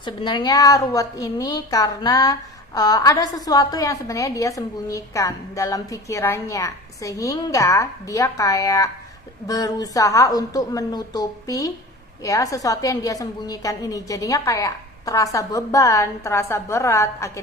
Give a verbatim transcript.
Sebenarnya ruwet ini karena uh, ada sesuatu yang sebenarnya dia sembunyikan dalam pikirannya, sehingga dia kayak berusaha untuk menutupi ya sesuatu yang dia sembunyikan ini. Jadinya kayak terasa beban, terasa berat, akhirnya